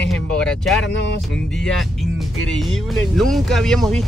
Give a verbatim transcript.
Emborracharnos, un día increíble. Nunca habíamos visto